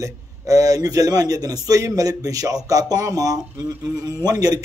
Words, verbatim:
ñu viellement ñe dana soyi mel ben sha ka pa ma mon ngere